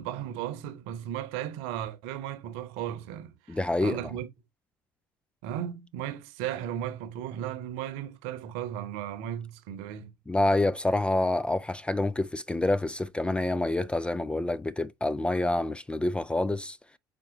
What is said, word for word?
البحر المتوسط، بس المياه بتاعتها غير مية مطروح خالص يعني. دي عندك حقيقة. مية، ها مية الساحل ومية مطروح، لا المياه دي مختلفة خالص عن مية اسكندرية. لا هي بصراحة أوحش حاجة ممكن في اسكندرية في الصيف كمان هي ميتها، زي ما بقولك بتبقى المية مش نظيفة خالص.